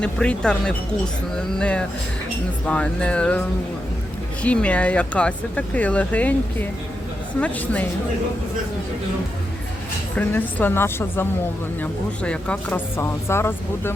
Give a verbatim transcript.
Неприторний вкус, не, не знаю, не хімія якась, такий легенький, смачний. Принесла наше замовлення. Боже, яка краса. Зараз буде